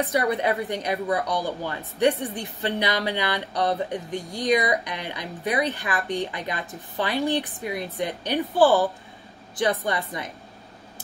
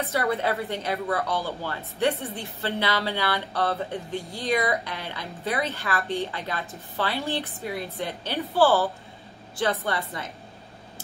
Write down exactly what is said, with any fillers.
Start with Everything Everywhere All at Once. This is the phenomenon of the year, and I'm very happy I got to finally experience it in full just last night.